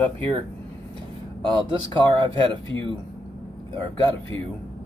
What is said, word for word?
Up here, uh, this car I've had a few, or I've got a few